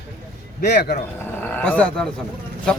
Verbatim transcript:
બે કરો પચાસ ત્રણસો ને